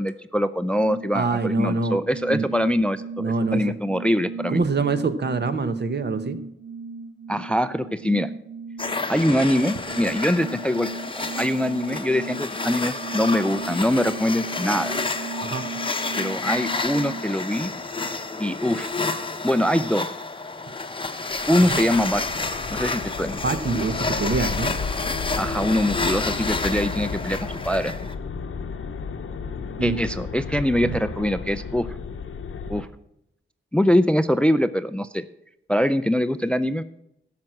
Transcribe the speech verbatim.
el chico lo conoce y va al colegio. No, no, no. So, eso, eso para mí no, esos, no, esos no, animes eso. son horribles para ¿Cómo mí. ¿Cómo se llama eso? K-drama, no sé qué, algo así? Ajá, creo que sí, mira. Hay un anime, mira, yo antes estaba igual, hay un anime, yo decía que los animes no me gustan, no me recomienden nada. Ajá. Pero hay uno que lo vi y uff, bueno, hay dos. Uno se llama Baki, no sé si te suena. Baki, ese que pelea, ¿no? Ajá, uno musculoso así que pelea y tiene que pelear con su padre. Eso, este anime yo te recomiendo que es uff, uff. Muchos dicen es horrible, pero no sé. Para alguien que no le gusta el anime,